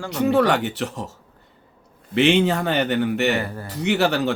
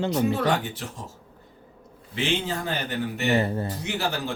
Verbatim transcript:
충돌 나겠죠. 메인이 하나야 되는데 네, 네. 두 개가 다른 거